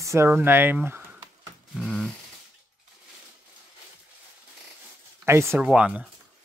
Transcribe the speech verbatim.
Surname hmm, Acer one.